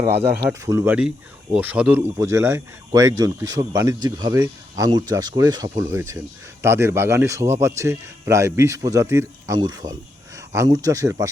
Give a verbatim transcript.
রাজারহাট, ফুলবাড়ি ও সদর উপজেলায় কয়েকজন কৃষক বাণিজ্যিকভাবে আঙুর চাষ করে সফল হয়েছেন। তাদের বাগানে শোভা পাচ্ছে প্রায় বিশ প্রজাতির আঙুর ফল। আঙুর চাষের